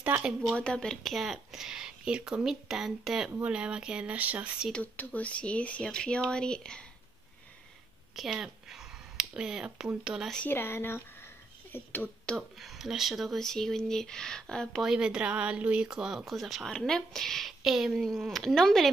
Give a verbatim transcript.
È vuota perché il committente voleva che lasciassi tutto così, sia fiori che eh, appunto la sirena e tutto lasciato così, quindi eh, poi vedrà lui co cosa farne. E, mh, non ve le